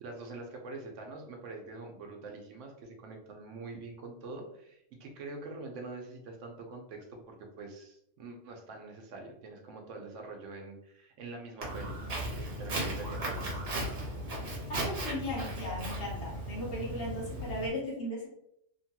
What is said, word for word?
Las dos en las que aparece Thanos me parece que son brutalísimas, que se conectan muy bien con todo y que creo que realmente no necesitas tanto contexto porque pues n- no es tan necesario. Tienes como todo el desarrollo en, en la misma peli, que sinceramente sería genial. Ah, genial, ya, me encanta. Tengo película entonces para ver este fin de semana.